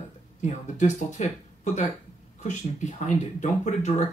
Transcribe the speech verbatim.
you know, the distal tip, put that cushion behind it. Don't put it directly